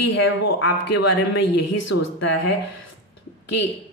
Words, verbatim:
है वो आपके बारे में यही सोचता है कि